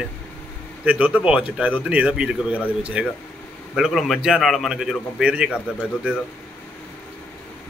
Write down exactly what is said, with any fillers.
ਤੇ ਦੁੱਧ ਬਹੁਤ ਚਿੱਟਾ ਹੈ, ਦੁੱਧ ਨਹੀਂ ਇਹਦਾ ਪੀਲਕ ਵਗੈਰਾ ਦੇ ਵਿੱਚ ਹੈਗਾ, ਬਿਲਕੁਲ ਮੱਝਾਂ ਨਾਲ ਮੰਨ ਕੇ ਚਲੋ ਕੰਪੇਅਰ ਜੇ ਕਰਦਾ ਪਿਆ ਦੁੱਧ ਇਹਦਾ।